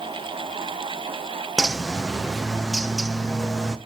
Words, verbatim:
(no speech)